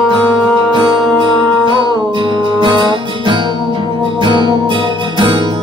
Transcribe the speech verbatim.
(no speech)